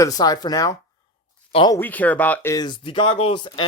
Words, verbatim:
aside for now. All we care about is the goggles and